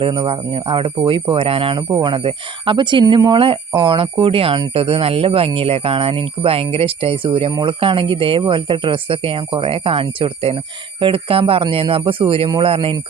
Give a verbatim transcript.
എന്ന് പറഞ്ഞു. അവിടെ പോയി പോരാനാണ് പോണത്. അപ്പോൾ ചിന്നുമോളെ ഓണക്കൂടിയാണ് കേട്ടത്. നല്ല ഭംഗിയില്ലേ കാണാൻ. എനിക്ക് ഭയങ്കര ഇഷ്ടമായി. സൂര്യമോൾക്കാണെങ്കിൽ ഇതേപോലത്തെ ഡ്രസ്സൊക്കെ ഞാൻ കുറേ കാണിച്ചു കൊടുത്തേന്നു, എടുക്കാൻ പറഞ്ഞേന്നു. അപ്പോൾ സൂര്യമോൾ പറഞ്ഞു എനിക്ക്